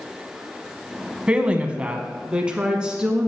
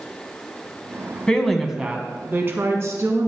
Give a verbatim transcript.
Failing of that, they tried still